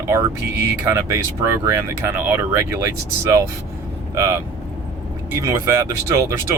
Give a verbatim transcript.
R P E kind of based program that kind of auto regulates itself. Uh, even with that, there's still there's still